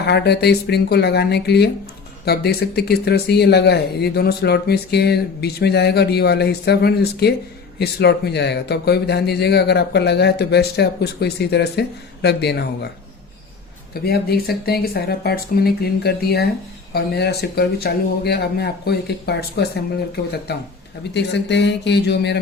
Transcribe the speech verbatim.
Hard रहता है spring को लगाने के लिए। तो आप देख सकते हैं किस तरह से ये लगा है, ये दोनों स्लॉट में इसके बीच में जाएगा और ये वाला हिस्सा फ्रेंड्स इसके इस स्लॉट में जाएगा। तो आप कभी भी ध्यान दीजिएगा, अगर आपका लगा है तो बेस्ट है, आपको इसको इसी तरह से रख देना होगा। तो अभी आप देख सकते हैं कि सारा पार्ट्स को मैंने क्लीन कर दिया है और मेरा शिपर भी चालू हो गया। अब मैं आपको एक एक पार्ट्स को असेंबल करके बताता हूँ। अभी देख सकते हैं कि जो मेरा